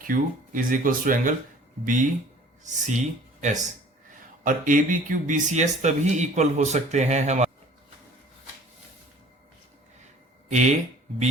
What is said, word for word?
Q is equals to angle B C S और A B Q B C S तभी equal हो सकते हैं हमारे A B